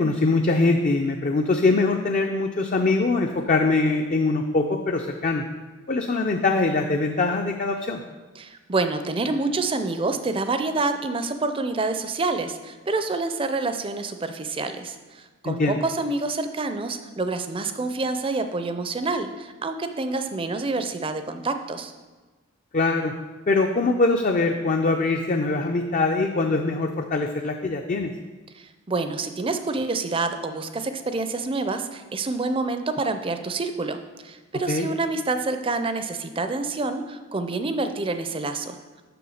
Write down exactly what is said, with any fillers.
Conocí mucha gente y me pregunto si es mejor tener muchos amigos o enfocarme en unos pocos pero cercanos. ¿Cuáles son las ventajas y las desventajas de cada opción? Bueno, tener muchos amigos te da variedad y más oportunidades sociales, pero suelen ser relaciones superficiales. Con Entiendo. pocos amigos cercanos logras más confianza y apoyo emocional, aunque tengas menos diversidad de contactos. Claro, pero ¿cómo puedo saber cuándo abrirse a nuevas amistades y cuándo es mejor fortalecer las que ya tienes? Bueno, si tienes curiosidad o buscas experiencias nuevas, es un buen momento para ampliar tu círculo. Pero Ok, si una amistad cercana necesita atención, conviene invertir en ese lazo.